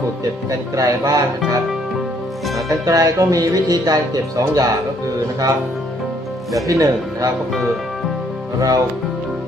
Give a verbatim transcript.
สูตรเก็บกรรไกรบ้างนะครับกรรไกรก็มีวิธีการเก็บสองอย่างก็คือนะครับแบบที่หนึ่งนะครับก็คือเรา